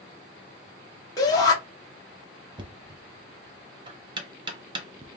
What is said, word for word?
(no speech)